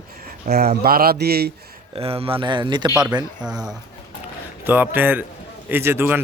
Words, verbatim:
ভাড়া দিয়েই মানে নিতে পারবেন। তো আপনার এই যে দোকান